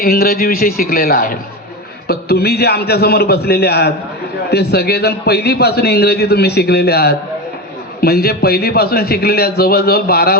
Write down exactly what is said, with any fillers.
इंग्रजी विषय शिकलेला आहे, पण तुम्ही जे आमच्या समोर बसलेले आहात ते सगळेजण पहिलीपासून इंग्रजी तुम्ही शिकलेले आहात, म्हणजे पहिलीपासून शिकलेले आहात, जवळजवळ बारा